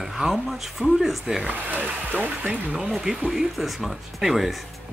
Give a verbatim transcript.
How much food is there? I don't think normal people eat this much. Anyways.